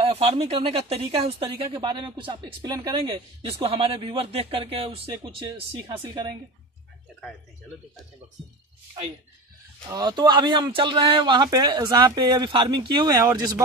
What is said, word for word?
Farming करने का तरीका है, उस तरीका के बारे में कुछ आप एक्सप्लेन करेंगे जिसको हमारे व्यूअर देख करके उससे कुछ सीख हासिल करेंगे? चलो दिखाते हैं, आइए। तो अभी हम चल रहे हैं वहाँ पे जहाँ पे अभी फार्मिंग किए हुए हैं और जिस